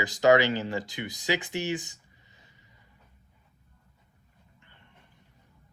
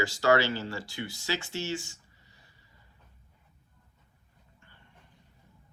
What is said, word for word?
They're starting in the two sixties.